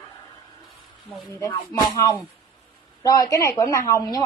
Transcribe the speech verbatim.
Màu gì đây? Màu hồng. Rồi cái này của anh màu hồng nhưng mà